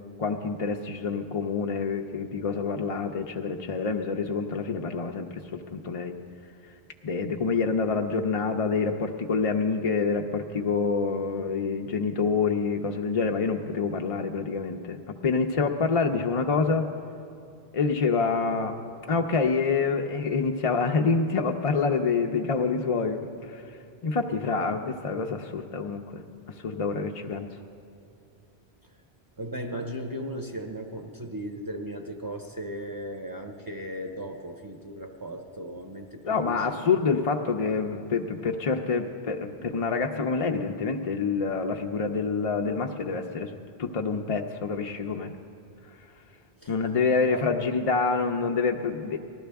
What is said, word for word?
quanti interessi ci sono in comune, di cosa parlate, eccetera, eccetera. E mi sono reso conto alla fine parlava sempre e soltanto lei. Di come gli era andata la giornata, dei rapporti con le amiche, dei rapporti con i genitori, cose del genere, ma io non potevo parlare praticamente. Appena iniziavo a parlare dicevo una cosa e diceva ah ok, e, e iniziava, iniziava a parlare dei, dei cavoli suoi. Infatti fra questa cosa assurda comunque, assurda ora che ci penso. Vabbè, immagino che uno si renda conto di determinate cose anche dopo finito un rapporto. No, ma assurdo il fatto che per, per certe per, per una ragazza come lei evidentemente il, la figura del, del maschio deve essere tutta da un pezzo, capisci com'è? Non deve avere fragilità, non, non deve